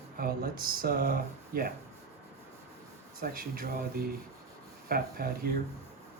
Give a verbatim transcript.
Uh, let's, uh, yeah, let's actually draw the fat pad here.